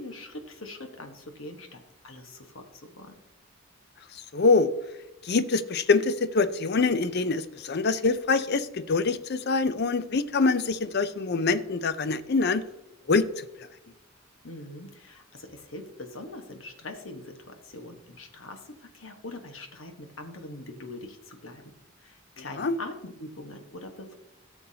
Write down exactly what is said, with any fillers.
Dinge Schritt für Schritt anzugehen, statt alles sofort zu wollen. Ach so. Gibt es bestimmte Situationen, in denen es besonders hilfreich ist, geduldig zu sein? Und wie kann man sich in solchen Momenten daran erinnern, ruhig zu bleiben? Mhm. Also es hilft besonders in stressigen Situationen, im Straßenverkehr oder bei Streit mit anderen geduldig zu bleiben. Kleine Ja? Atemübungen oder